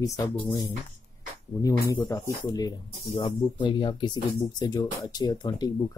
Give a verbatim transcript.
भी सब हुए हैं, उन्हीं उन्हीं को टॉपिक को ले रहा हूँ। जो आप बुक में भी आप किसी की बुक से जो अच्छी ऑथेंटिक बुक